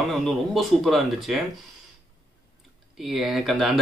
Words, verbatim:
வந்து ரொம்ப சூப்பராக இருந்துச்சு. எனக்கு அந்த அந்த